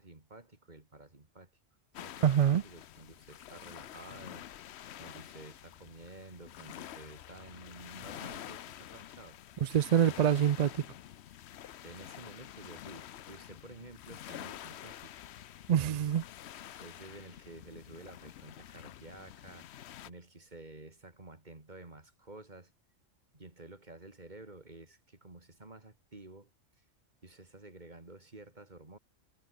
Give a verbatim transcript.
simpático y el parasimpático. Ajá. Pero cuando usted está relajado, cuando usted está comiendo, cuando usted está en relajado. Usted está en el parasimpático. En este momento yo sí. Usted, por ejemplo, está en el simpático. Ese es en el que se le sube la frecuencia cardíaca, en el que usted está como atento de más cosas. Y entonces lo que hace el cerebro es que como usted está más activo y usted está segregando ciertas hormonas,